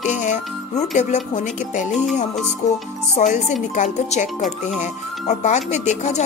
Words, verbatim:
हैं, root develop होने के पहले ही हम उसको सॉइल से निकाल कर चेक करते हैं और बाद में देखा जाता